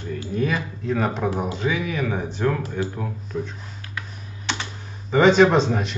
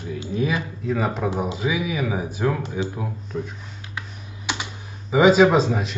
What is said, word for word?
и на продолжение найдем эту точку. Давайте обозначим.